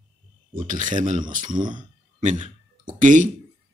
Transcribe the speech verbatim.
قلت الخامة اللي مصنوع منها. اوكي